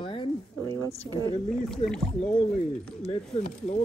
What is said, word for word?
Line. He wants to go. Release them slowly. Let them slowly.